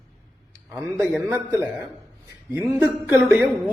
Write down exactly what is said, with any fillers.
அந்த எண்ணத்துல இந்துக்களுடைய